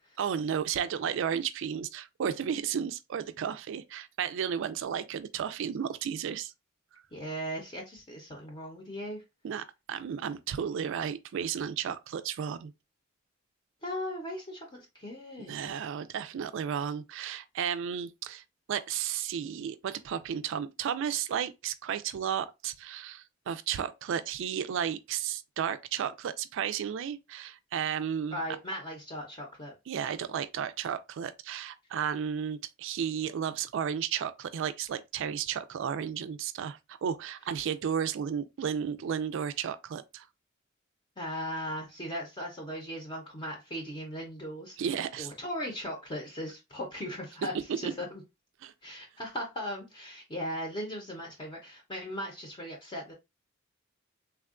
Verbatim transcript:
Oh no, see, I don't like the orange creams or the raisins or the coffee. In fact, the only ones I like are the toffee and the Maltesers. Yeah, see, I just think there's something wrong with you. Nah, I'm I'm totally right. Raisin and chocolate's wrong. No, raisin chocolate's good. No, definitely wrong. Um, let's see. What do Poppy and Tom? Thomas likes quite a lot of chocolate. He likes dark chocolate, surprisingly. Um, right, Matt likes dark chocolate. Yeah, I don't like dark chocolate. And he loves orange chocolate. He likes like Terry's chocolate orange and stuff. Oh, and he adores Lind, Lind, Lindor chocolate. Ah, see, that's that's all those years of Uncle Matt feeding him Lindors. Yes. Or Tory chocolates, as Poppy refers to them. um, yeah, Lindors are Matt's favourite. I mean, Matt's just really upset that